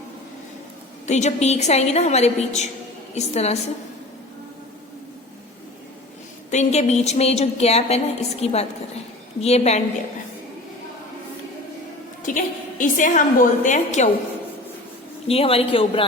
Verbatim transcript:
तो ये जो पीक्स आएंगी ना हमारे बीच इस तरह से, तो इनके बीच में ये जो गैप है ना, इसकी बात कर रहे हैं, ये बैंड गैप है, ठीक है। इसे हम बोलते हैं क्यू, ये हमारी क्यू ब्रांच